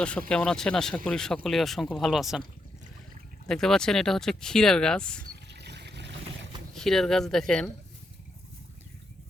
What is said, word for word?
দর্শক কেমন আছেন? আশা করি সকলেই অসংখ্য ভালো আছেন। দেখতে পাচ্ছেন এটা হচ্ছে ক্ষীরার গাছ। ক্ষীরার গাছ দেখেন